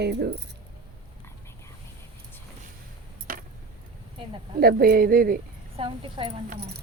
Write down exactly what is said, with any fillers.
ఐదు డెబ్బై ఐదు ఇది సెవెంటీ ఫైవ్ అంటాము.